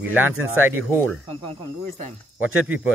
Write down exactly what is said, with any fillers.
We land inside the hole. Come, come, come. Do this time. Watch it, people.